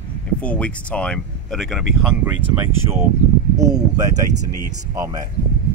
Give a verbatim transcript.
in four weeks' time that are going to be hungry to make sure all their data needs are met.